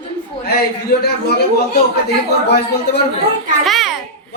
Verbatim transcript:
এই ভিডিওটা ব্লগে বলতো ওকে দেখে কোন ভয়েস বলতে পারবে? হ্যাঁ